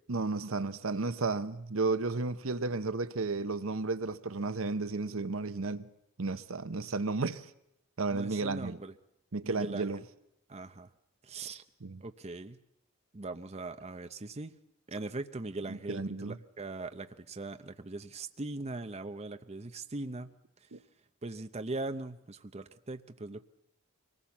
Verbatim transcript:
No, no está, no está, no está. Yo, yo soy un fiel defensor de que los nombres de las personas se deben decir en su idioma original. Y no está, no está el nombre. La verdad No es es Miguel el Ángel. nombre. Miguel Michelangelo. Ángel. Ajá. Mm. Ok. Vamos a, a ver si sí. En efecto, Miguel Ángel pintó Michelangelo. la, ca- la, capilla, la Capilla Sixtina, la bóveda de la Capilla Sixtina. Pues es italiano, es escultor arquitecto, pues lo